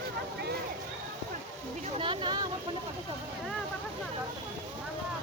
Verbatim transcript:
না না আমার ফোনে কথা সব হ্যাঁ কথা